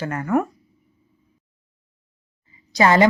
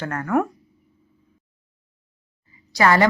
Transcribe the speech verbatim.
చెప్తున్నాను. చాలా